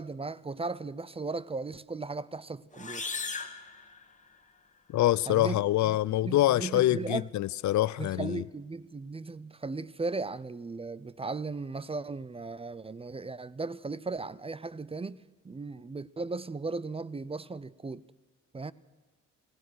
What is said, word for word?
دماغك وتعرف اللي بيحصل ورا الكواليس، كل حاجة بتحصل في الكمبيوتر. اه يعني الصراحة دي هو دي موضوع دي شيق تطبيقات جدا الصراحة بتخليك يعني. دي, دي بتخليك فارق عن اللي بيتعلم مثلا، آه، من غير- يعني ده بتخليك فارق عن أي حد تاني م، بيتعلم بس مجرد إن هو بيبصمج الكود، فاهم؟